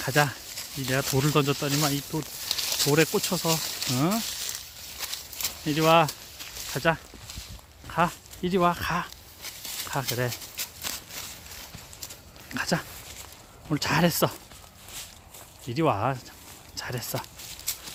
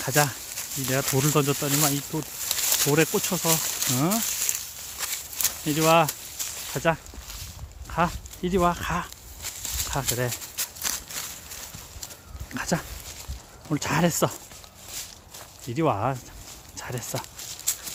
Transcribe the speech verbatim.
가자. 이 내가 돌을 던졌더니만 이 또 돌에 꽂혀서, 어? 이리 와. 가자. 가. 이리 와. 가. 가, 그래. 가자. 오늘 잘했어. 이리 와. 잘했어.